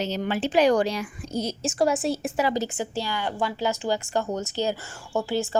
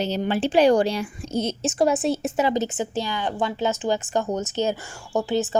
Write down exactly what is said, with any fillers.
multiply हो रहे हैं, इसको वैसे ही इस तरह भी लिख सकते हैं वन प्लस टू एक्स का होल स्क्वायर और फिर इसका